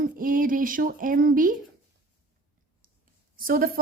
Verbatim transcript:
A ratio M B. So the